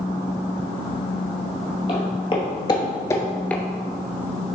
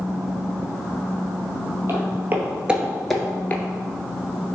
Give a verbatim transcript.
(no speech)